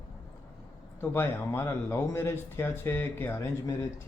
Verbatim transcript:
તો ભાઈ અમારા લવ મેરેજ થયા છે કે અરેન્જ મેરેજ થયા